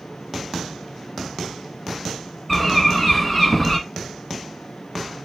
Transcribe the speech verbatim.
(no speech)